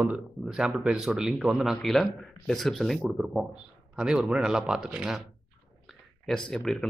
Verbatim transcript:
வந்து இந்த sample பேஜஸோட link வந்து நான் கீழே டிஸ்கிரிப்ஷன்லையும் கொடுத்துருக்கோம். அதே ஒரு முறை நல்லா பார்த்துக்கோங்க. எஸ் எப்படி இருக்குன்னு